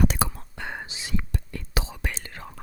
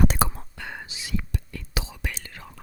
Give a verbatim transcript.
Regardez comment euh, Zip est trop belle, genre